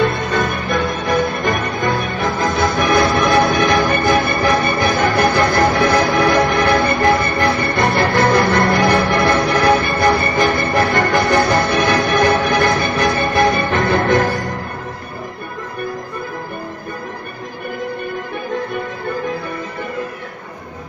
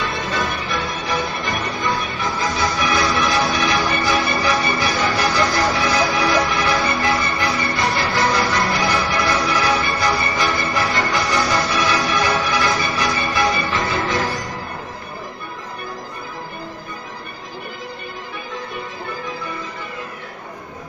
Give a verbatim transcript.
(no speech)